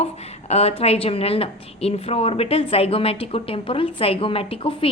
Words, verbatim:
of uh, trigeminal nerve. Infraorbital, zygomatico-temporal, zygomatico-fetal.